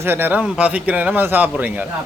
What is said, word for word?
நேரம் பசிக்கிற நேரம் அதை சாப்பிட்றீங்க.